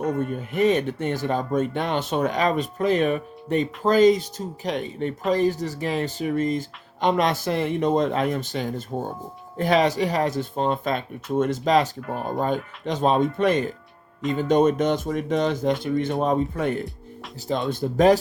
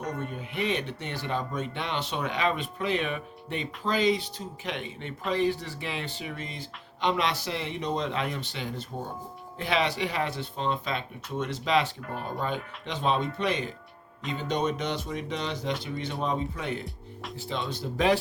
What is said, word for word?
over your head, the things that I break down. So the average player, they praise two K. They praise this game series. I'm not saying, you know what, I am saying it's horrible. It has it has this fun factor to it. It's basketball, right? That's why we play it. Even though it does what it does, that's the reason why we play it. It's the, it's the best